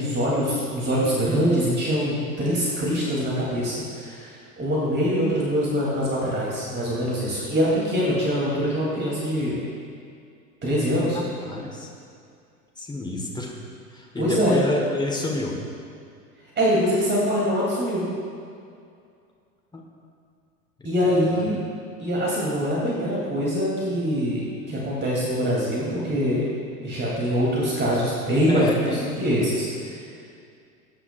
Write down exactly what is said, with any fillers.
os olhos, os olhos grandes e tinham três cristas na cabeça. Uma no meio e outras duas na, nas laterais, mais ou menos isso. E era pequeno, tinha a altura de uma criança de treze anos. Rapaz, sinistro. E pois depois é. ele sumiu. É, depois ele saiu falando e sumiu. E aí, e assim, não é a primeira coisa que, que acontece no Brasil, porque já tem outros casos bem mais do que esses.